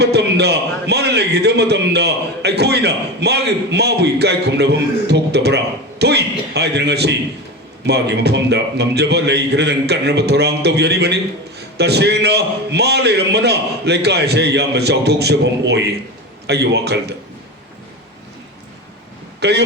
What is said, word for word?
ꯃꯇꯝꯗ ꯃꯥꯅ ꯂꯩꯈꯤꯗꯕ ꯃꯇꯝꯗ ꯑꯩꯈꯣꯏꯅ ꯃꯥꯒꯤ ꯃꯥꯕꯨ ꯏꯀꯥꯏ ꯈꯨꯝꯅꯐꯝ ꯊꯣꯛꯇꯕ꯭ꯔꯥ ꯊꯣꯛꯏ ꯍꯥꯏꯗꯅ ꯉꯁꯤ ꯃꯥꯒꯤ ꯃꯐꯝꯗ ꯉꯝꯖꯕ ꯂꯩ ꯈꯔꯗꯪ ꯀꯠꯅꯕ ꯊꯧꯔꯥꯡ ꯇꯧꯖꯔꯤꯕꯅꯤ तसेंगना मा लेरमना लेकाय से याम चाउथोक सेफम ओई अगी वाखलदा